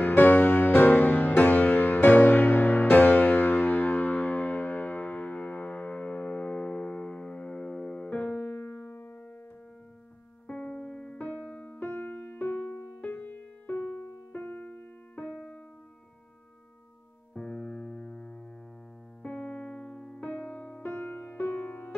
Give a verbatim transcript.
(no speech)